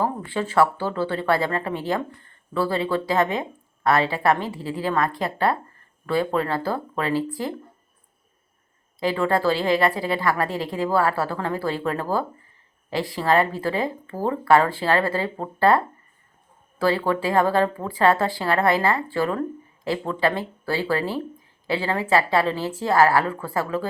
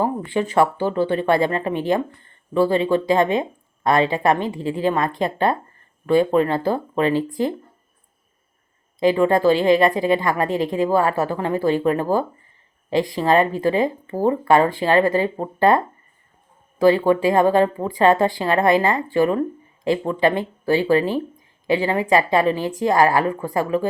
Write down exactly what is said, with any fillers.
এবং ভীষণ শক্ত ডো তৈরি করা যাবে না, একটা মিডিয়াম ডো তৈরি করতে হবে। আর এটাকে আমি ধীরে ধীরে মাখিয়ে একটা ডোয়ে পরিণত করে নিচ্ছি। এই ডোটা তৈরি হয়ে গেছে, এটাকে ঢাকনা দিয়ে রেখে দেবো। আর ততক্ষণ আমি তৈরি করে নেব এই সিঙ্গারার ভিতরে পুর, কারণ সিঙ্গারার ভেতরে এই পুরটা তৈরি করতেই হবে, কারণ পুর ছাড়া তো আর সিঙ্গারা হয় না। চলুন এই পুরটা আমি তৈরি করে নিই। এর জন্য আমি চারটে আলু নিয়েছি, আর আলুর খোসাগুলোকে